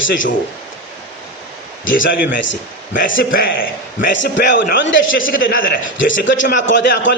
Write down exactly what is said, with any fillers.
ce jour. Dis à lui merci. Merci Père. Merci Père au nom de Jésus de Nazareth. De ce que tu m'as accordé encore